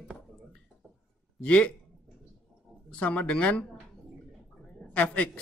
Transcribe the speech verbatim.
Y sama dengan Fx.